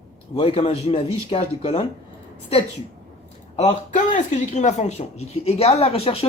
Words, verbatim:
Vous voyez comment je vis ma vie, je cache des colonnes. Statut. Alors, comment est-ce que j'écris ma fonction? J'écris égal, la recherche